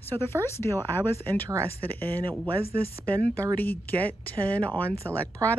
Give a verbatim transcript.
So the first deal I was interested in was the Spend thirty Get ten on select products.